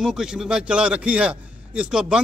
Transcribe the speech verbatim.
जम्मू कश्मीर में चला रखी है, इसको बंद